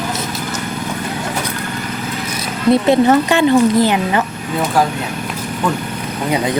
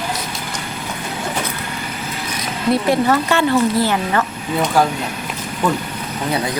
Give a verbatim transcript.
นี่เป็นห้องกั้นห้องเหียนเนาะนี่ห้องกั้นเหียนพุ่นห้องเหียนอายุ